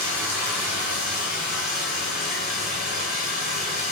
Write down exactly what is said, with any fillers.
(no speech)